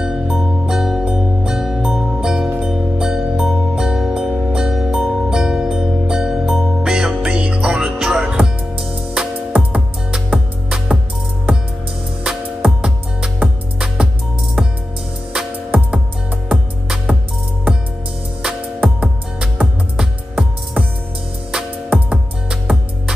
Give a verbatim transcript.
(no speech)